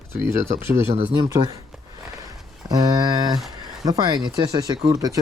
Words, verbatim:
Czyli, że co, przywiezione z Niemczech. Eee, no fajnie, cieszę się, kurde,